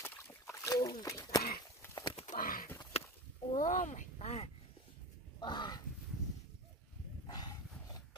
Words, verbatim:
Oh my god. Wow. Oh my god. Wow.